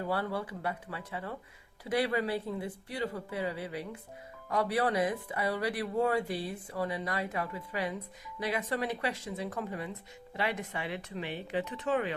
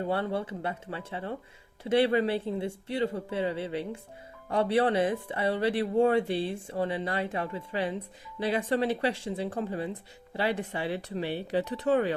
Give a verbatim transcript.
Everyone, welcome back to my channel. Today we're making this beautiful pair of earrings. I'll be honest, I already wore these on a night out with friends and I got so many questions and compliments that I decided to make a tutorial.